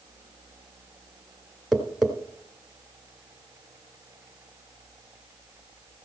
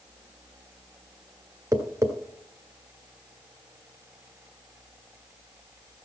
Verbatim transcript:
(no speech)